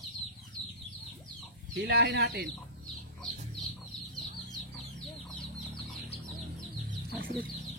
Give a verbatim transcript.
Hilahin natin. Ah, sige.